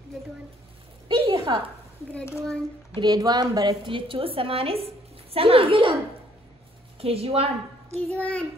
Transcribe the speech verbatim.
Grade one. إيه Grade one. Grade one. But you choose Samanis. Sama. K G one. K G one.